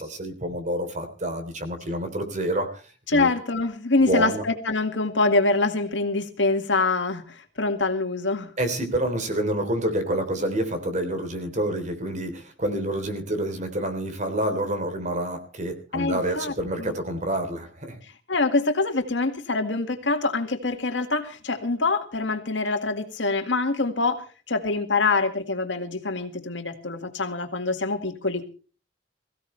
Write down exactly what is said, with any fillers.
Salsa di pomodoro fatta, diciamo, a chilometro zero, quindi Certo, quindi se buona. l'aspettano anche un po' di averla sempre in dispensa pronta all'uso. Eh sì, però non si rendono conto che quella cosa lì è fatta dai loro genitori, che quindi quando i loro genitori smetteranno di farla, a loro non rimarrà che Eh, andare al infatti. supermercato a comprarla. Eh, ma questa cosa effettivamente sarebbe un peccato, anche perché in realtà cioè un po' per mantenere la tradizione, ma anche un po', cioè per imparare, perché vabbè logicamente tu mi hai detto lo facciamo da quando siamo piccoli